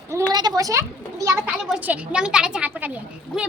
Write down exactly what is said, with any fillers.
নোংরাতে বসে দিয়ে আবার তালে বসছে আমি তাড়াচ্ছি হাত পাটা দিয়ে ঘুরে